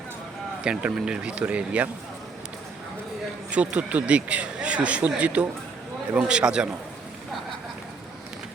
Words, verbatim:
ক্যান্টনমেন্টের ভিতরে এরিয়া। চতুর্থ দিক সুসজ্জিত এবং সাজানো।